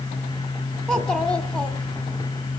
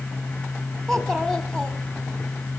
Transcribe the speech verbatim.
Esto lo dije.